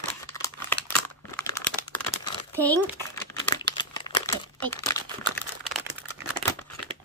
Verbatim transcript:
Pink.